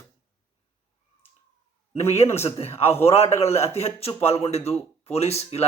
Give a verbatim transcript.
ನಿಮಗೇನು ಅನಿಸುತ್ತೆ? ಆ ಹೋರಾಟಗಳಲ್ಲಿ ಅತಿ ಹೆಚ್ಚು ಪಾಲ್ಗೊಂಡಿದ್ದು ಪೊಲೀಸ್ ಇಲಾಖೆ